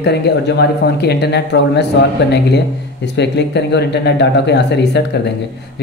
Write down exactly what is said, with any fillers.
करेंगे और जो हमारी फ़ोन की इंटरनेट प्रॉब्लम है सॉल्व करने के लिए इस पर क्लिक करेंगे और इंटरनेट डाटा को यहाँ से रीसेट कर देंगे।